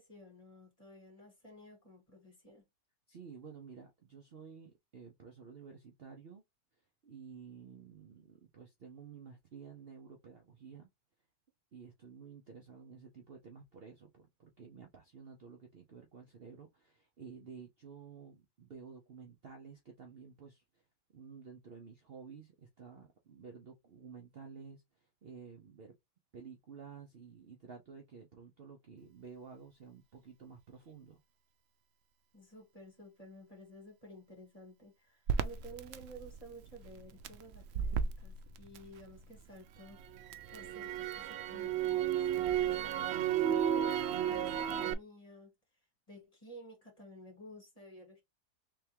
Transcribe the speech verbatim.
Sí o no, todavía no has tenido como profesión. Sí, bueno, mira, yo soy eh, profesor universitario y mm, pues tengo mi maestría en neuropedagogía y estoy muy interesado en ese tipo de temas por eso, por- porque me apasiona todo lo que tiene que ver con el cerebro. Eh, de hecho, veo documentales que también, pues, mm, dentro de mis hobbies está ver documentales, eh, ver películas y, y trato de que de pronto lo que veo hago sea un poquito más profundo. Súper, súper, me parece súper interesante. A mí también me gusta mucho leer cosas académicas y digamos que salto por ciertas disciplinas, de astronomía, de química también me gusta, de biología.